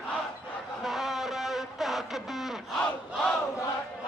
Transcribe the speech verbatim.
নারায়ে তাকবীর, আল্লাহু আকবার।